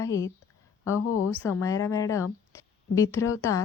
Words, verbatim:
आहेत. अहो, समायरा मॅडम बिथरवतात